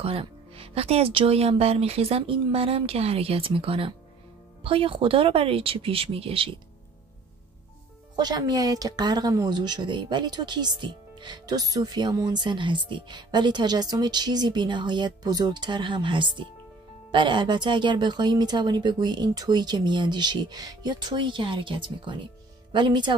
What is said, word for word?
کنم. وقتی از جایم برمیخیزم این منم که حرکت میکنم. پای خدا رو برای چه پیش میکشید؟ خوشم میآید که غرق موضوع شده ای، ولی تو کیستی؟ تو صوفیا مونسن هستی، ولی تجسم چیزی بی نهایت بزرگتر هم هستی. بله البته اگر بخوایی میتوانی بگویی این تویی که میاندیشی یا تویی که حرکت میکنی، ولی میتوانی